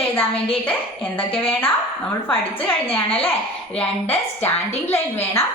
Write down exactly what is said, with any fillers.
എഴുതാൻ വേണ്ടിയിട്ട് എന്തൊക്കെ വേണം? നമ്മൾ പഠിച്ചു കഴിഞ്ഞാണല്ലേ. രണ്ട് സ്റ്റാൻഡിങ് ലൈൻ വേണം,